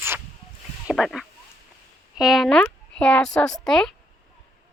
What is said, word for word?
हे बघा, हे आहे ना, हे असं असते